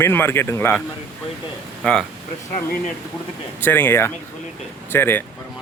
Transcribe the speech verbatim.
மீன் மார்க்கெட்டுங்களா? ஆ, ஃப்ரெஷ்ஷாக மீன் எடுத்து கொடுத்துட்டு சரிங்கய்யா. சொல்லிட்டு சரி.